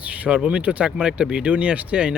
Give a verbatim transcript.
সর্বমিত্র চাকমার একটা ভিডিও নিয়ে আসছে।